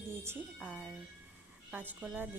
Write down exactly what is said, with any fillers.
দিয়েছি আর কাঁচকলা